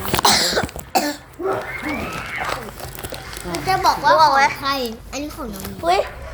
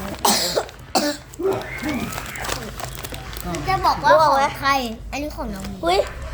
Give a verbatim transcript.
จะบอกว่าของใครอันนี้ของน้องเฮ้ย